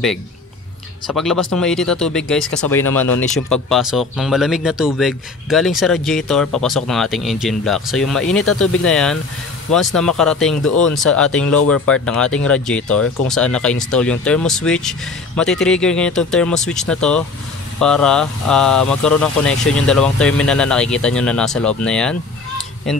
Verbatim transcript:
tubig. Sa paglabas ng mainit na tubig guys, kasabay naman nun is yung pagpasok ng malamig na tubig galing sa radiator papasok ng ating engine block. So yung mainit na tubig na yan, once na makarating doon sa ating lower part ng ating radiator kung saan naka-install yung thermo switch, matitrigger ngayon itong thermo switch na to para uh, magkaroon ng connection yung dalawang terminal na nakikita nyo na nasa loob na yan. And